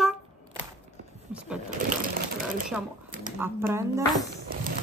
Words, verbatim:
Aspetta, se la riusciamo a prendere.